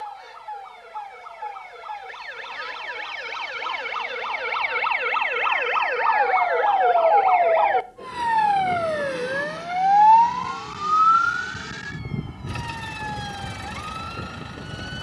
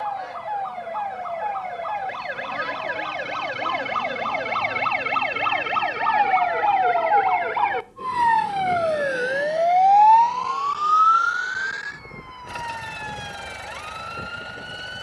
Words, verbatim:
(no speech)